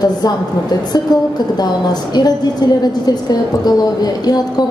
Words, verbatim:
Это замкнутый цикл, когда у нас и родители, родительское поголовье, и от